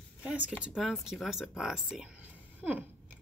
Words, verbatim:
Qu'est-ce que tu penses qui va se passer? Hmm.